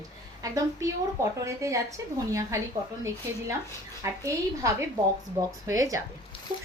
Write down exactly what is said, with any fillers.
একদম পিওর কটনেতে যাচ্ছে, ধনিয়াখালি কটন দেখিয়ে দিলাম। আর এইভাবে বক্স বক্স হয়ে যাবে, খুব